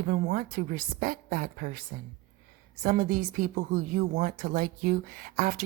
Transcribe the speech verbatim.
even want to respect that person. Some of these people who you want to like you, after